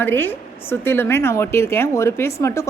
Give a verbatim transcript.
மாதிரி சுற்றிலுமே நான் ஒட்டியிருக்கேன். ஒரு பீஸ் மட்டும்